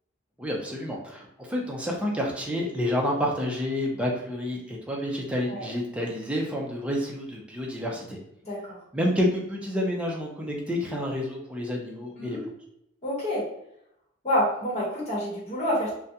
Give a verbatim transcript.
Oui, absolument. En fait, dans certains quartiers, les jardins partagés, bacs fleuris et toits végétali- Ouais, végétalisés forment de vrais îlots de biodiversité. d'accord. Même quelques petits aménagements connectés créent un réseau pour les animaux et les Mmh. plantes. OK. Waouh! Bon, bah, écoute, hein, j'ai du boulot à faire